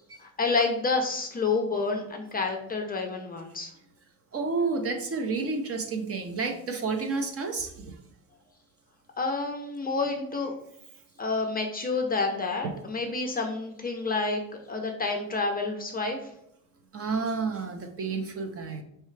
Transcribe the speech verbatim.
I like the slow burn and character driven ones. Oh, that's a really interesting thing. Like The Fault in Our Stars? Um, more into uh, mature than that. Maybe something like uh, the time travel's wife. Ah, the painful kind.